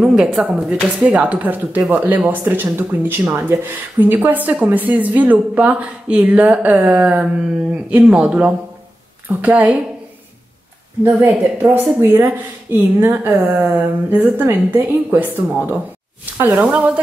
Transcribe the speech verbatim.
lunghezza, come vi ho già spiegato, per tutte le vostre centoquindici maglie. Quindi questo è come si sviluppa il, ehm, il modulo, ok? Dovete proseguire in, ehm, esattamente in questo modo. Allora, una volta